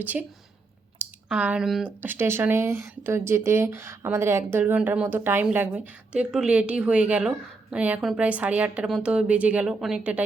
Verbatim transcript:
করেছি। আর স্টেশনে তো যেতে আমাদের এক দেড় ঘন্টার মতো টাইম লাগবে, তো একটু লেটই হয়ে গেল। মানে এখন প্রায় সাড়ে আটটার মতো বেজে গেল, অনেকটা টাইম